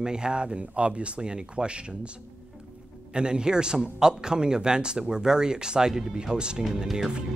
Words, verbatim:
may have, and obviously any questions. And then here's some upcoming events that we're very excited to be hosting in the near future.